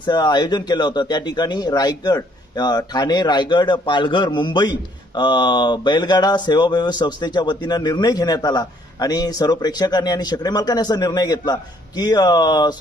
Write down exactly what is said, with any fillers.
आयोजन केलं होतं. त्या ठिकाणी रायगड, ठाणे, रायगड, पालघर, मुंबई बैलगाडा सेवाभावी संस्थेच्या वतीनं निर्णय घेण्यात आला आणि सर्व प्रेक्षकांनी आणि शेकडे मालकांनी असा निर्णय घेतला की